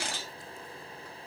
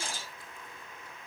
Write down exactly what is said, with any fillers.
(no speech)